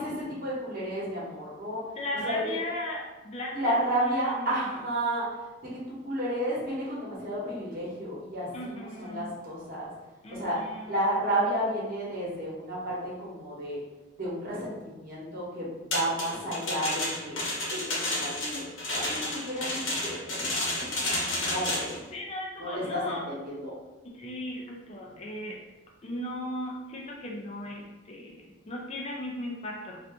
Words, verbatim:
ese tipo de culerés, mi amor, ¿no? La o sea, rabia blanca. La rabia, ajá, de que tu culerés viene con demasiado privilegio y así uh-huh. no son las cosas. O sea, uh-huh. la rabia viene desde una parte como de, de un resentimiento que va más allá de que... No le estás entendiendo. Sí, justo. Eh, no, siento que no, este, no tiene el mismo impacto.